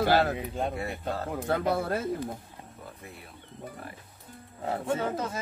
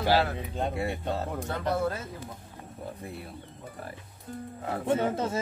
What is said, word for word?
Claro, claro que está salvadoreño. Sí, bueno, entonces